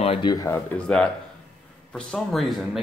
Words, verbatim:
I do have is that for some reason,